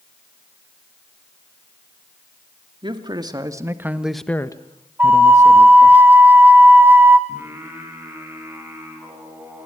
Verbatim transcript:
You've criticized in a kindly spirit. I'd almost said you've crushed.